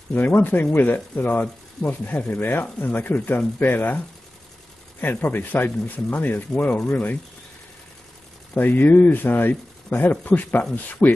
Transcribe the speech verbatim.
There's only one thing with it that I wasn't happy about, and they could have done better, and it probably saved them some money as well, really. They use a, they had a push button switch